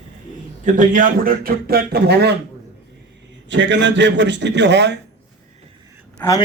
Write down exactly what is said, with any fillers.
কিন্তু এয়ারপোর্টের ছোট্ট একটা ভবন, সেখানে যে পরিস্থিতি হয়